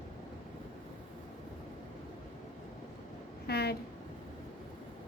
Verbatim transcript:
had